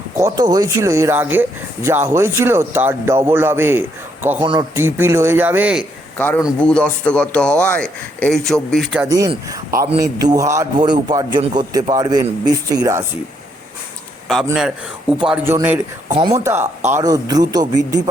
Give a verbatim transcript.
কত হয়েছিল এর আগে, যা হয়েছিল তার ডবল হবে, কখনো ট্রিপল হয়ে যাবে। কারণ বুধ হস্তগত হওয়ায় এই চব্বিশটা দিন আপনি দুহাত ভরে উপার্জন করতে পারবেন। বৃশ্চিক রাশি, আপনার উপার্জনের ক্ষমতা আরও দ্রুত বৃদ্ধি